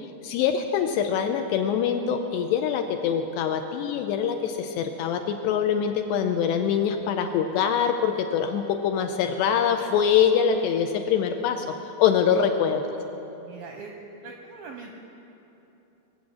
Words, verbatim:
Si eres tan cerrada en aquel momento, ella era la que te buscaba a ti, ella era la que se acercaba a ti probablemente cuando eran niñas para jugar, porque tú eras un poco más cerrada, ¿fue ella la que dio ese primer paso o no lo recuerdas? Mira, eh, recuerdo realmente